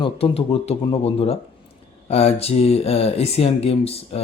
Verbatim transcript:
অত্যন্ত গুরুত্বপূর্ণ বন্ধুরা যে এশিয়ান গেমস